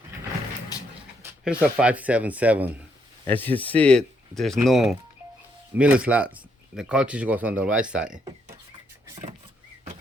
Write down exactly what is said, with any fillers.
Here's a five seven seven. As you see it, there's no middle slots. The cartridge goes on the right side.